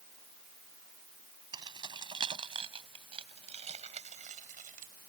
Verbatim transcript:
(no speech)